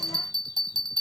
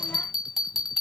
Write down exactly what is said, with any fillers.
(no speech)